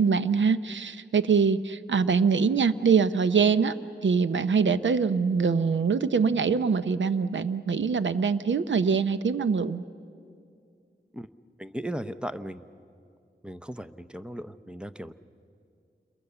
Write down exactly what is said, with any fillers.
Bạn ha. Vậy thì, à, bạn nghĩ nha, bây giờ thời gian á, thì bạn hay để tới gần gần nước tới chân mới nhảy, đúng hông? Vậy thì ban bạn nghĩ là bạn đang thiếu thời gian hay thiếu năng lượng? Ừm, mình nghĩ là hiện tại mình mình không phải mình thiếu năng lượng, mình đang, kiểu